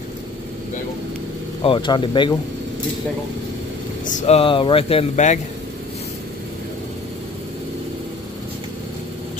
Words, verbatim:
Bagel. Oh, Charlie bagel? Which bagel? It's uh, right there in the bag.